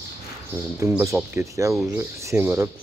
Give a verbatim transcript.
dumba solib ketgan, уже semirib